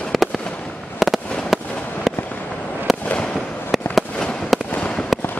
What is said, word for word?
(no speech)